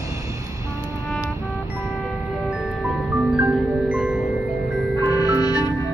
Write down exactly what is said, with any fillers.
(no speech)